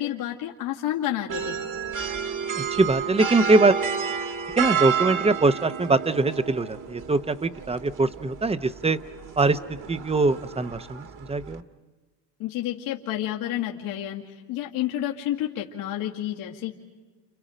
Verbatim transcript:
मुश्किल बातें आसान बना देते हैं। अच्छी बात है, लेकिन कई बार देखिए ना डॉक्यूमेंट्री या पॉडकास्ट में बातें जो है जटिल हो जाती है, तो क्या कोई किताब या कोर्स भी होता है जिससे पारिस्थितिकी को आसान भाषा में समझाया गया हो? जी देखिए, पर्यावरण अध्ययन या इंट्रोडक्शन टू टेक्नोलॉजी जैसी